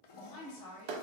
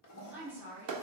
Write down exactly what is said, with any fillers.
I'm sorry.